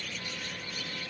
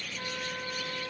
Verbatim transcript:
(no speech)